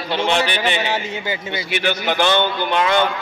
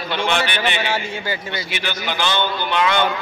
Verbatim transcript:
फरमा देते हैं, उसकी दस खताओं को माफ